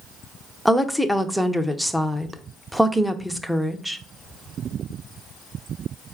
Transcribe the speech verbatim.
Alexei Alexandrovitch sighed, plucking up his courage.